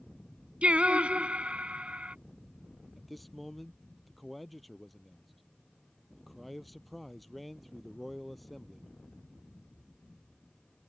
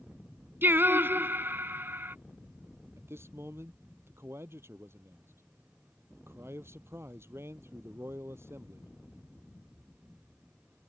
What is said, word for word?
At this moment, the coadjutor was announced. A cry of surprise ran through the royal assembly.